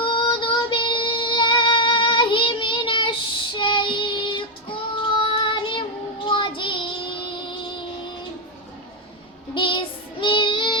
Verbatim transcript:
بسم الله